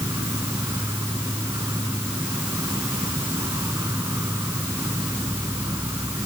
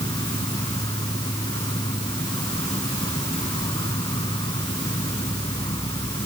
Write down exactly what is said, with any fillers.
(no speech)